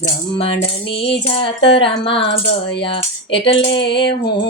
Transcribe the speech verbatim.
બ્રહ્માંડની જાતરામાં ગયા એટલે હું